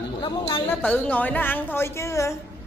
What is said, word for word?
Nó muốn ăn nó tự ngồi nó ăn thôi chứ